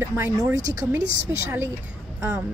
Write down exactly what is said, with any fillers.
The minority community, especially um,